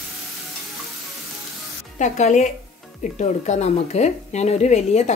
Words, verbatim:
തക്കാളി ഇട്ട് കൊടുക്കാം നമുക്ക്. ഞാനൊരു വലിയ